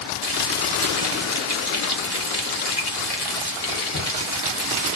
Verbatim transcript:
(no speech)